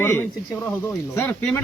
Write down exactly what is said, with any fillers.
sir payment